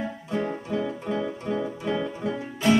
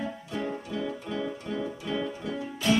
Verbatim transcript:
(no speech)